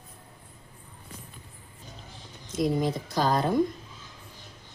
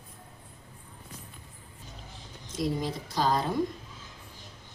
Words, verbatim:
దీని మీద కారం,